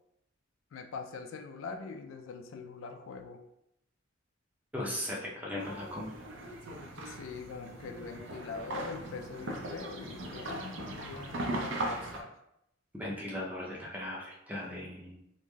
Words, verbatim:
Me pasé al celular y desde el celular juego. Pues se te calentó la comida. Sí, como que el ventilador empezó a y... Ventilador de la gráfica, de